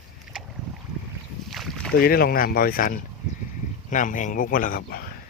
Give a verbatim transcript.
ตัวจะได้ลองน้ำเบาอีสานน้ำแห้งพวกมันแล้วครับ